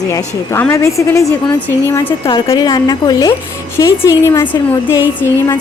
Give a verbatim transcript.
আসে। তো আমরা বেসিক্যালি যে কোনো চিংড়ি মাছের তরকারি রান্না করলে সেই চিংড়ি মাছের মধ্যে এই চিংড়ি মাছ